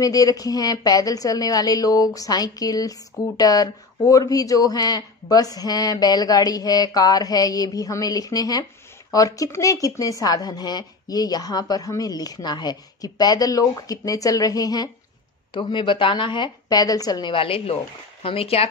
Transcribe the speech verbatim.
में दे रखे हैं पैदल चलने वाले लोग, साइकिल, स्कूटर और भी जो हैं बस हैं, बैलगाड़ी है, कार है, ये भी हमें लिखने हैं। और कितने कितने साधन हैं ये यहाँ पर हमें लिखना है कि पैदल लोग कितने चल रहे हैं, तो हमें बताना है पैदल चलने वाले लोग। हमें क्या